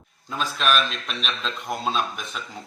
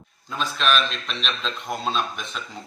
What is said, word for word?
नमस्कार, मी पंजाब डक हवामान अभ्यासक